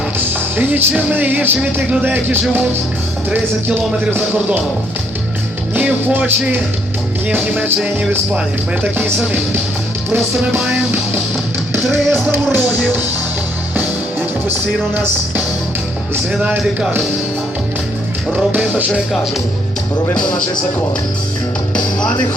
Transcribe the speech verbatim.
І нічим не гірше від тих людей, які живуть тридцять кілометрів за кордоном. Ні в Польщі, ні в Німеччині, ні в Іспанії. Ми такі самі. Просто ми маємо триста уродів, які постійно нас згинають і кажуть: роби те, що я кажу, роби по наших законах. А не